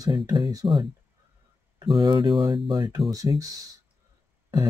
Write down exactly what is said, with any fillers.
center is what? twelve divided by two, six, and